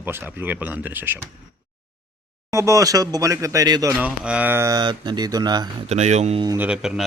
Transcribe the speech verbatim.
Tapos upload kayo pag nandun sa shop. Mga boss, so bumalik na tayo dito, no? At nandito na, ito na yung nirepair na